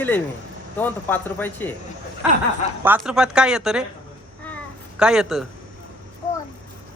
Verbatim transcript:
दिले मी तो म्हणतो पाच रुपयाची. पाच रुपयात काय येतं रे? काय येतं?